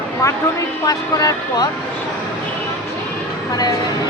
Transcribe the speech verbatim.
মাধ্যমিক পাস করার পর মানে